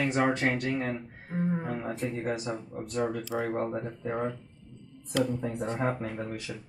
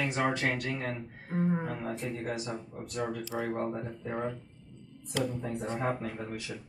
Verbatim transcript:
things are changing, and mm-hmm. and I think you guys have observed it very well, that if there are certain things that are happening, then we should